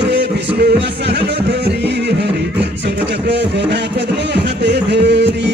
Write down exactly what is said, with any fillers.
विष्णु असहन धोरी हरि सोम चक्र गदा पद्म हाते धोरी।